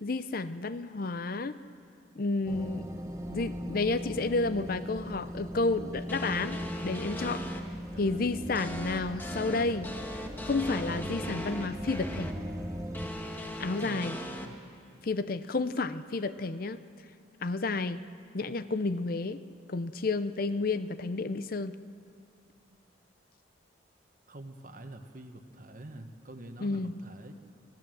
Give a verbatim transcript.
Di sản văn hóa. Uhm, di, đấy nhá, chị sẽ đưa ra một vài câu hỏi, câu đáp án để em chọn. Thì di sản nào sau đây không phải là di sản văn hóa phi vật thể? Áo dài phi vật thể, không phải phi vật thể nhá. Áo dài, nhã nhạc cung đình Huế, cổng chiêng Tây Nguyên và thánh địa Mỹ Sơn. Không phải là phi vật thể, có nghĩa nó ừ. là vật thể.